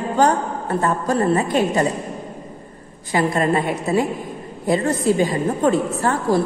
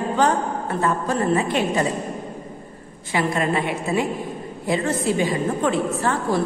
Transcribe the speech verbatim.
ಅಲ್ವಾ ಅಂತ ಅಪ್ಪನನ್ನ ಕೇಳ್ತಾಳೆ. ಶಂಕರಣ್ಣ ಹೇಳ್ತಾನೆ, ಎರಡು ಸೀಬೆಹಣ್ಣು ಕೊಡಿ ಸಾಕು ಅಂತ